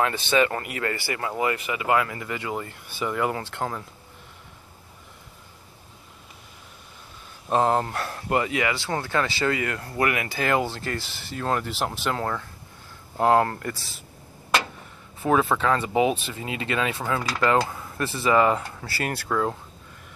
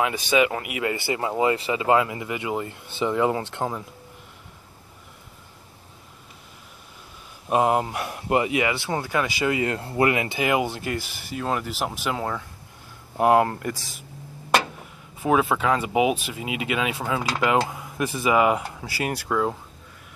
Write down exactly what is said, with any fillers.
Find a set on eBay to save my life, so I had to buy them individually. So the other one's coming. Um, but yeah, I just wanted to kind of show you what it entails in case you want to do something similar. Um, it's four different kinds of bolts if you need to get any from Home Depot. This is a machine screw.